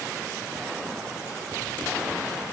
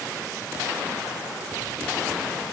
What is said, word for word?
(no speech)